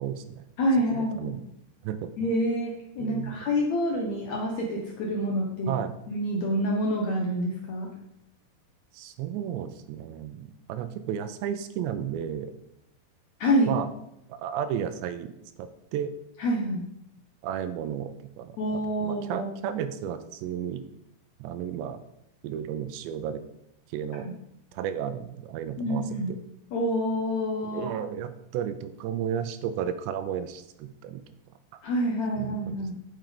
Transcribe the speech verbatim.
そうですね。そこはいはい。のために。へえ、え、なんかうん。ハイボールに合わせて作るものって、はい。にどんなものがあるんですか？そうですね。あ、でも結構野菜好きなんで、はい。まあ、あある野菜使ってはいはい。和え物とか、おあと、まあ、キャ、キャお。ベツは普通に、あの、今、いろいろね、塩だれ系のはい。タレがあるんで、ああいうのと合わせて、うんうん。おお。うん、やったりとか、もやしとかで辛もやし作ったりとか、はいはいはいそんな感じです。はい。